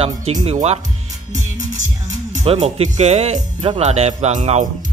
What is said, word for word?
trăm chín mươi oát với một thiết kế rất là đẹp và ngầu.